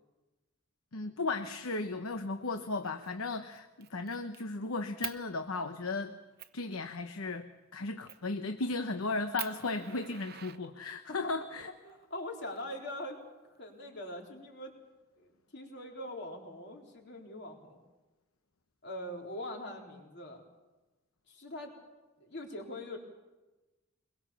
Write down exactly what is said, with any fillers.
嗯，不管是有没有什么过错吧，反正反正就是，如果是真的的话，我觉得这一点还是还是可以的，毕竟很多人犯了错也不会净身出户。啊，我想到一个很很那个的，就你有没有听说一个网红，是个女网红，呃，我忘了她的名字了，是她又结婚又